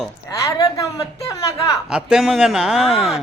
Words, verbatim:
ಯಾರು ನಮ್ಮ ಅತ್ತೆ ಮಗ ಅತ್ತೆ ಮಗನಾ